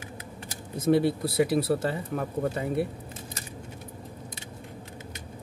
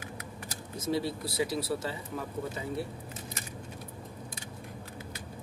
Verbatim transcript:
इसमें भी कुछ सेटिंग्स होता है, हम आपको बताएंगे।